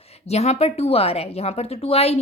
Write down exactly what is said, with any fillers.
यहाँ पर टू आ रहा है, यहाँ पर तो टू आ ही नहीं।